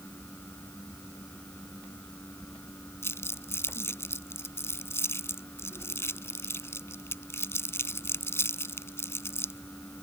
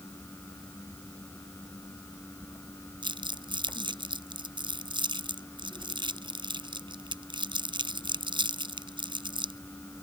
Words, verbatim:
(no speech)